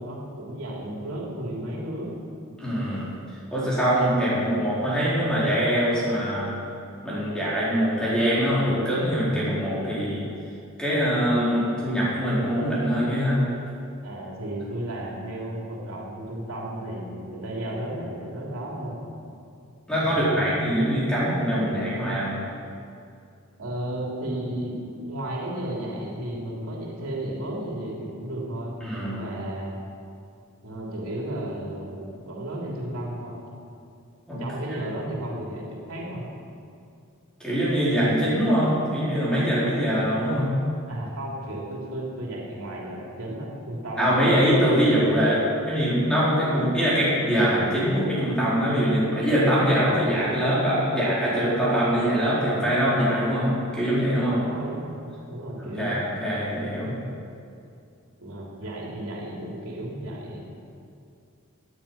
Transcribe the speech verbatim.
nó cũng dành một lớp mười mấy đứa. Ừm. Ủa, tại sao môn kèm một một? Tôi thấy nếu mà dạy ai eo mà mình dạy một thời gian nó không đủ cứng thì mình kèm một một thì cái ờ, thu nhập của mình cũng ổn định hơn chứ ha. À thì tôi làm theo hoạt động của trung tâm thì người ta giao lớp nào dạy lớp đó thôi. Nó có được bạn gì giống như cấm không cho mình dạy ngoài không? ờ, thì ngoài cái giờ dạy thì mình có dạy thêm dạy bớt hay gì thì cũng được thôi, nhưng Ừm. mà ờ, chủ yếu là vẫn nói trên trung tâm thôi, trong cái Ok. giờ đó thì không được dạy chỗ khác thôi. Kiểu giống như giờ hành chính đúng không? Kiểu như là mấy giờ mấy giờ đúng không? À không, kiểu tôi tôi tôi dạy ngoài giờ hành chính á, trung tâm À, tôi mấy giờ ý tưởng ví dụ là giống như nó cái ý là cái giờ hành chính của cái trung tâm nó ví dụ như bảy giờ tám giờ tôi dạy cái lớp đó, dạy ở chỗ tao tâm đi dạy lớp thì phải đó dạy đúng không? Kiểu giống vậy đúng không? đúng rồi đúng rồi đúng rồi Ok, kiểu vậy. ok, hiểu. Mà dạy thì dạy đủ kiểu dạy,